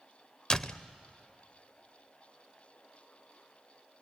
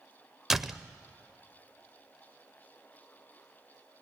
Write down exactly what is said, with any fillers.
(no speech)